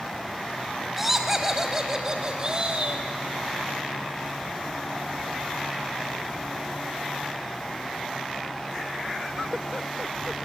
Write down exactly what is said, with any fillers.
(no speech)